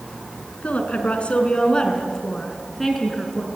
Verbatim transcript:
Philip had brought Sylvia a letter from Flora, thanking her for